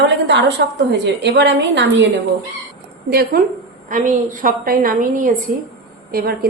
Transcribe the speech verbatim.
তাহলে কিন্তু আরো শক্ত হয়ে যাবে। এবার আমি নামিয়ে নেব। দেখুন আমি সবটাই নামিয়ে নিয়েছি। এবার